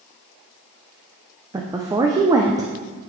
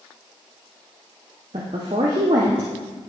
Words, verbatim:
But before he went,